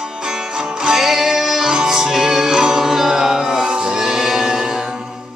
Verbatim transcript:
(no speech)